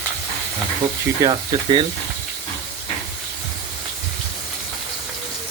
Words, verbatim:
আর খুব ছিটে আসছে তেল।